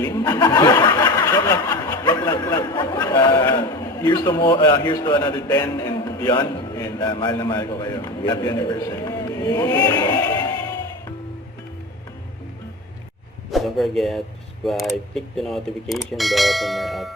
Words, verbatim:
Joke lang. Joke lang. Uh, here's to more, uh, here's to another ten and beyond. And uh, mahal na mahal ko kayo. Happy anniversary. Don't forget to subscribe, click the notification bell for more updates.